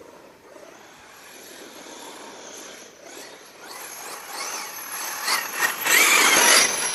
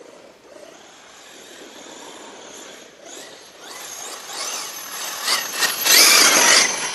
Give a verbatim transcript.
(no speech)